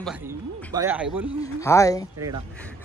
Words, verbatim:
भाई भाई हाय बोल हाय रेडा